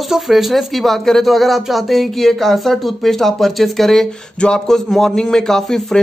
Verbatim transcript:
दोस्तों फ्रेशनेस की बात करें तो अगर आप चाहते हैं कि एक ऐसा टूथपेस्ट आप परचेस करें जो आपको मॉर्निंग में काफी फ्रेश